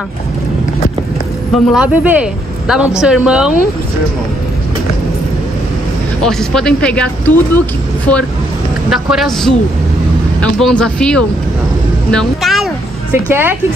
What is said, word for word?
Vamos lá, bebê? Dá a mão pro seu irmão. Pro seu irmão. Ó, vocês podem pegar tudo que for da cor azul. É um bom desafio? Não. Não? Quero. Você quer? Que